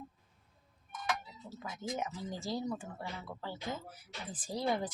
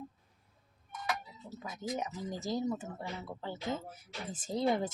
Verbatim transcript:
এরকম পারি আমি নিজের মতন করে আমার গোপালকে আমি সেইভাবে